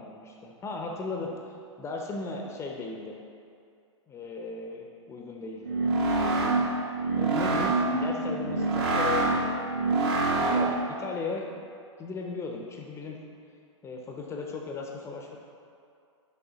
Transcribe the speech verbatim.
kalmıştı. Ha, hatırladım. Dersin mi şey değildi, eee, uygun değildi? Ders çalışması çok İtalya'ya gidilebiliyordu. Çünkü bizim eee, fakültede çok Erasmus Savaş